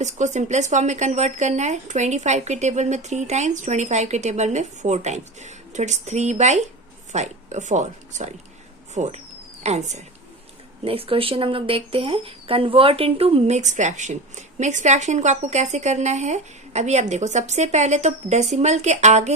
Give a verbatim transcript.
इसको simplest form में convert करना है। ट्वेंटी फाइव के टेबल में थ्री टाइम्स, ट्वेंटी फाइव के टेबल में फोर टाइम्स, तो it's three by five four sorry four answer. Next question हम लोग देखते हैं, convert into mix fraction. Mix fraction को आपको कैसे करना है, अभी आप देखो, सबसे पहले तो डेसिमल के आगे